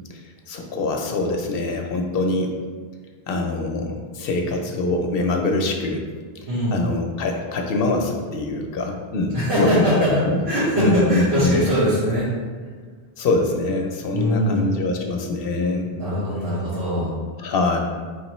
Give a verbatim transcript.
そこはそうですね、本当に、あの、生活を目まぐるしく、あうん。の、かかき回すっていうか、うん、うん、確かにそうですね。そうですね、そんな感うん。じはしますね。なるほどなるほど。はい。